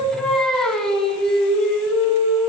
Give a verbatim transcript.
(no speech)